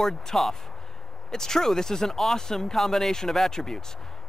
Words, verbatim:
Tough. It's true, this is an awesome combination of attributes.